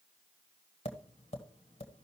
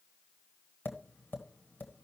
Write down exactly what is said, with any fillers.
(no speech)